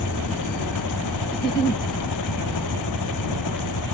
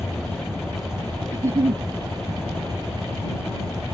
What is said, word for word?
(no speech)